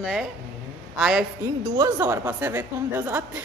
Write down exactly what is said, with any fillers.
né? Aí em duas horas pra você ver como Deus atende.